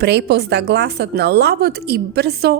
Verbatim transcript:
Prepozda glasat na lavot i brzo